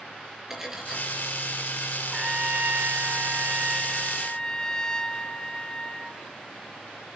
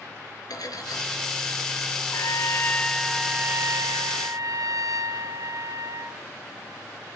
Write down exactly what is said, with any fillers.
(no speech)